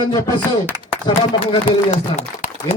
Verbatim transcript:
అని చెప్పేసి సభాముఖంగా తెలియజేస్తాను.